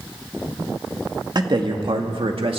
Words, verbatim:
I beg your pardon for addressing